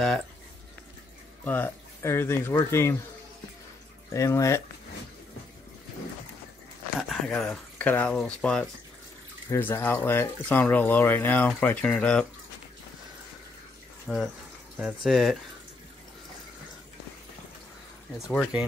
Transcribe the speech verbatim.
that, but everything's working. The inlet, I gotta cut out little spots. Here's the outlet. It's on real low right now. Probably turn it up, but that's it. It's working.